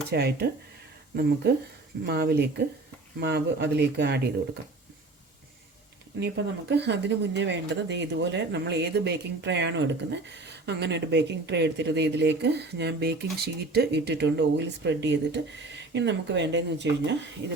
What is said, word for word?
കുറച്ചായിട്ട് നമുക്ക് മാവിലേക്ക് മാവ് അതിലേക്ക് ആഡ് ചെയ്ത് കൊടുക്കാം. ഇനിയിപ്പോൾ നമുക്ക് അതിന് മുന്നേ വേണ്ടത് ദേ ഇതുപോലെ നമ്മൾ ഏത് ബേക്കിംഗ് ട്രേ ആണോ എടുക്കുന്നത് അങ്ങനെ ഒരു ബേക്കിംഗ് ട്രേ എടുത്തിട്ട് ഇതിലേക്ക് ഞാൻ ബേക്കിംഗ് ഷീറ്റ് ഇട്ടിട്ടുണ്ട്, ഓയിൽ സ്പ്രെഡ് ചെയ്തിട്ട്. ഇനി നമുക്ക് വേണ്ടതെന്ന് വെച്ച് കഴിഞ്ഞാൽ ഇത്